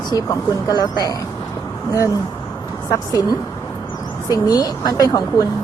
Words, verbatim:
อาชีพของคุณก็แล้วแต่เงินทรัพย์สินสิ่งนี้มันเป็นของคุณ